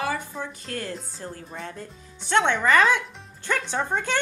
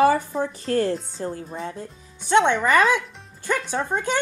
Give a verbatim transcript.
Are for kids, silly rabbit. Silly rabbit? Tricks are for kids.